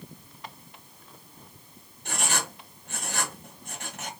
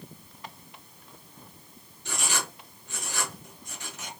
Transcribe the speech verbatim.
(no speech)